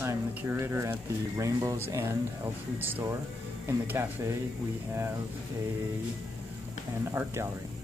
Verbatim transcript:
I'm the curator at the Rainbow's End health food store. In the cafe we have a an art gallery.